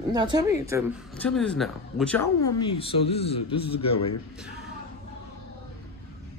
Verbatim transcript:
Now tell me, tell, tell me this now. What y'all want me? So this is a, this is a gun right here.